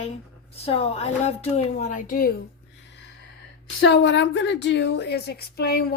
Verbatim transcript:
So I love doing what I do. So what I'm going to do is explain what